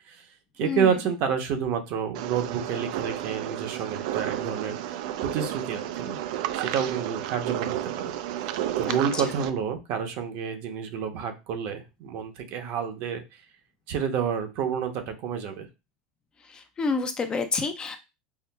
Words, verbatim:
কেউ, কেউ হুম। আছেন তারা শুধুমাত্র নোটবুকে লিখে রেখে নিজের সঙ্গে একটা এক ধরনের প্রতিশ্রুতি রাখেন। সেটাও কিন্তু কার্যকর হতে পারে। তো মূল আচ্ছা। কথা হলো কারো সঙ্গে জিনিসগুলো ভাগ করলে মন থেকে হাল দে ছেড়ে দেওয়ার প্রবণতাটা কমে যাবে। হুম, বুঝতে পেরেছি।